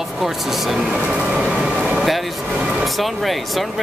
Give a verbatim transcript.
Golf courses, and that is sun rays. Sun rays